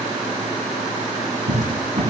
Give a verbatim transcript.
(no speech)